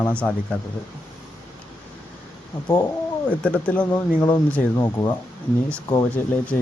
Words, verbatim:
കാണാൻ സാധിക്കാത്തത്. അപ്പോൾ ഇത്തരത്തിലൊന്നും നിങ്ങളൊന്ന് ചെയ്ത് നോക്കുക. ഇനി സ്കോച്ച്